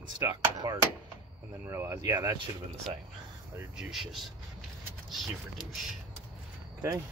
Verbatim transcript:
stock apart, and then realized, yeah, that should have been the same. They're douches. Super douche. Okay.